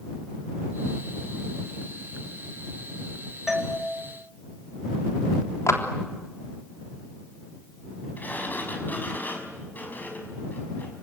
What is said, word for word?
(no speech)